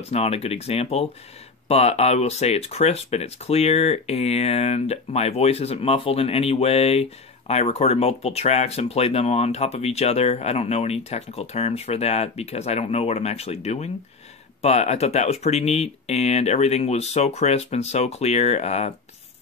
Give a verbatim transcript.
it's not a good example. But I will say it's crisp and it's clear, and my voice isn't muffled in any way. I recorded multiple tracks and played them on top of each other. I don't know any technical terms for that because I don't know what I'm actually doing. But I thought that was pretty neat, and everything was so crisp and so clear. Uh,